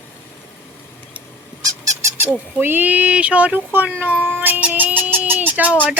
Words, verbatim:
โอ้โหโชว์ทุกคนหน่อยนี่เจ้าอ